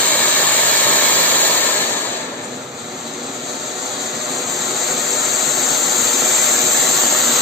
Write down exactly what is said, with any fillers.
(no speech)